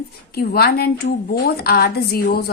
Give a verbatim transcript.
कि one and two both are the zeros